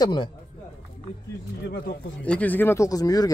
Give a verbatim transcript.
ketdi buni? ikki yuz yigirma to'qqiz ming. ikki yuz yigirma to'qqiz ming yurgan.